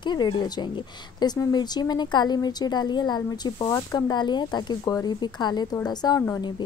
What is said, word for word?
के रेडी हो जाएंगे। तो इसमें मिर्ची मैंने काली मिर्ची डाली है, लाल मिर्ची बहुत कम डाली है ताकि गौरी भी खा ले थोड़ा सा और नोनी भी।